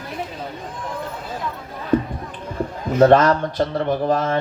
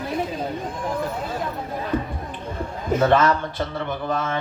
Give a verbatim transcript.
रामचंद्र भगवान